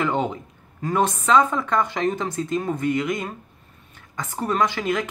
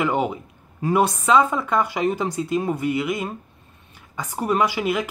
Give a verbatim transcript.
של אורי. נוסף על כך שהיו תמציתיים ובהירים, עסקו במה שנראה